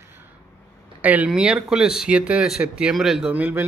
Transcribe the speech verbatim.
El miércoles siete de septiembre del dos mil veintidós